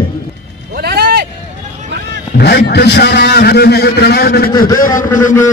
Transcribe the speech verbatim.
घाट इशारा, ग्राउंड में दो रन मिलेंगे।